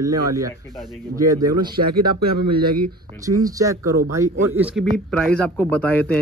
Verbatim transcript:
मिलने वाली है। ये देख लो जैकेट आपको यहाँ पे मिल जाएगी, चीज चेक करो भाई। और इसकी भी प्राइस आपको बता देते हैं।